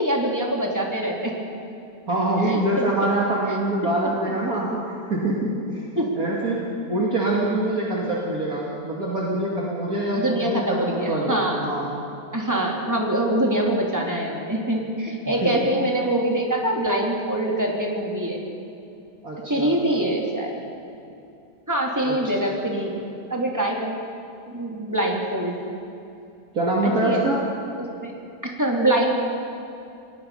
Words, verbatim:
या दुनिया को बचाते रहते हाँ हाँ, वो जैसे हमारे यहाँ तमिलनाडु में गाना बजेगा ना ऐसे उनके हर मूवी में ये कंसेप्ट मिलेगा, मतलब बस दुनिया खत्म हो जाए या उसको दुनिया पूरी खत्म हो खत्म रही है, करवा लो। हाँ। हाँ हाँ, हम दुनिया को बचाना है हमें। एक ऐसे ही मैंने मूवी देखा था, ब्लाइंड फोल्ड करके मूवी है, अच्छा सीरीज ही है शायद। हाँ सीरीज है, वेब अच्छा। सीरीज है, कभी ट्राई करना। ब्लाइंड फोल्ड, क्या नाम बताया अच्छी है। उसका? उसमें ब्लाइंड